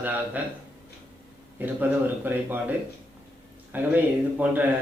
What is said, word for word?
இருப்பது ஒரு குறைபாடு. ஆகவே இது போன்ற